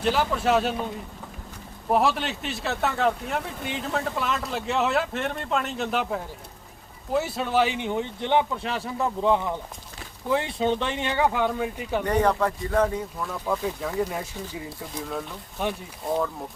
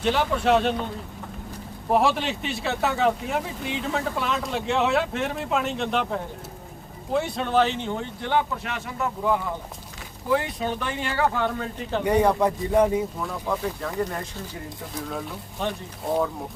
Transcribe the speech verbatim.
ਜ਼ਿਲ੍ਹਾ ਪ੍ਰਸ਼ਾਸਨ ਨੂੰ ਵੀ ਬਹੁਤ ਲਿਖਤੀ ਸ਼ਿਕਾਇਤਾਂ ਕਰਤੀਆਂ ਵੀ ਟ੍ਰੀਟਮੈਂਟ ਪਲਾਂਟ ਲੱਗਿਆ ਹੋਇਆ ਫਿਰ ਵੀ ਪਾਣੀ ਗੰਦਾ ਪੈ ਰਿਹਾ, ਕੋਈ ਸੁਣਵਾਈ ਨਹੀਂ ਹੋਈ। ਜ਼ਿਲ੍ਹਾ ਪ੍ਰਸ਼ਾਸਨ ਦਾ ਬੁਰਾ ਹਾਲ ਹੈ, ਕੋਈ ਸੁਣਦਾ ਹੀ ਨਹੀਂ ਹੈਗਾ, ਫਾਰਮੈਲਿਟੀ ਕਰਦੇ ਨਹੀਂ। ਆਪਾਂ ਜ਼ਿਲ੍ਹਾ ਨਹੀਂ, ਹੁਣ ਆਪਾਂ ਭੇਜਾਂਗੇ ਨੈਸ਼ਨਲ ਗ੍ਰੀਨ ਟ੍ਰਿਬਿਊਨਲ ਨੂੰ। ਹਾਂਜੀ, ਔਰ ਮੁੱਖ